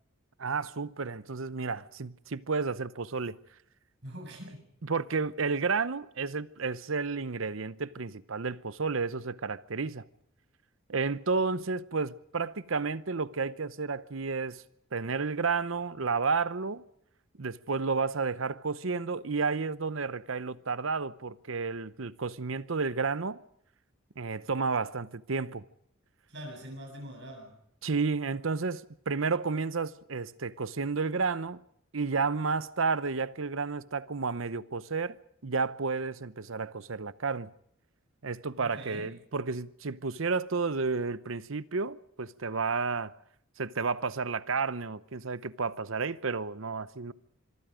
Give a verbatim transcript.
Ah, súper. Entonces, mira, sí, sí puedes hacer pozole. Ok. Porque el grano es el, es el ingrediente principal del pozole, de eso se caracteriza. Entonces, pues prácticamente lo que hay que hacer aquí es tener el grano, lavarlo, después lo vas a dejar cociendo y ahí es donde recae lo tardado, porque el, el cocimiento del grano eh, toma bastante tiempo. Claro, es el más demorado. Sí, entonces primero comienzas este, cociendo el grano y ya más tarde, ya que el grano está como a medio cocer, ya puedes empezar a cocer la carne. Esto Ok. para que, porque si, si pusieras todo desde el principio, pues te va, se te va a pasar la carne o quién sabe qué pueda pasar ahí, pero no, así no.